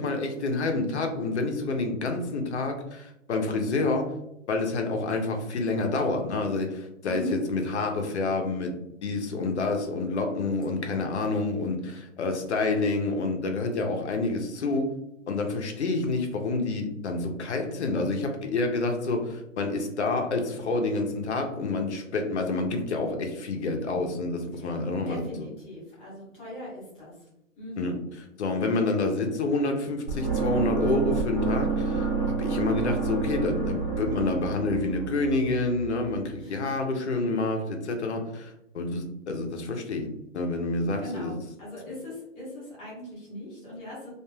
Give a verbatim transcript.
mal echt den halben Tag und wenn nicht sogar den ganzen Tag beim Friseur, weil es halt auch einfach viel länger dauert. Ne? Also sei es jetzt mit Haare färben, mit dies und das und Locken und keine Ahnung und äh, Styling und da gehört ja auch einiges zu. Und dann verstehe ich nicht, warum die dann so kalt sind. Also ich habe eher gedacht, so, man ist da als Frau den ganzen Tag und man spendet, also man gibt ja auch echt viel Geld aus und das muss man halt auch nochmal. Definitiv, also teuer ist das. Mhm. Ja. So, und wenn man dann da sitzt, so hundertfünfzig, zweihundert Euro für einen Tag, habe ich immer gedacht, so, okay, da, da wird man da behandelt wie eine Königin, ne? Man kriegt die Haare schön gemacht, et cetera. Und das, also das verstehe ich, ne? Wenn du mir sagst, so, Genau. das ist, Also ist es, ist es eigentlich nicht. Und ja, es